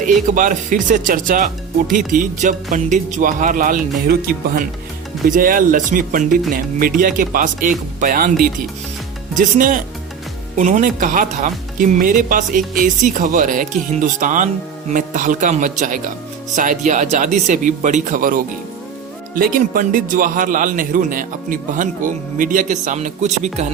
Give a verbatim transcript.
एक बार फिर से चर्चा उठी थी जब पंडित जवाहरलाल नेहरू की बहन विजया लक्ष्मी पंडित ने मीडिया के पास एक बयान दी थी, जिसने उन्होंने कहा था कि मेरे पास एक ऐसी खबर है कि हिंदुस्तान में तहलका मच जाएगा, शायद यह आज़ादी से भी बड़ी खबर होगी। लेकिन पंडित जवाहरलाल नेहरू ने अपनी बहन को मीडिया के सामने कुछ भी कहने